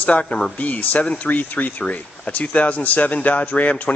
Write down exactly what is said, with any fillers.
Stock number B seven three three three, a two thousand seven Dodge Ram twenty